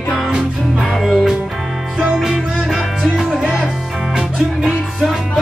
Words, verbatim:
Gone tomorrow, so we went up to Hess to meet somebody.